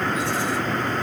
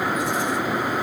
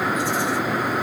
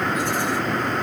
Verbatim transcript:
(no speech)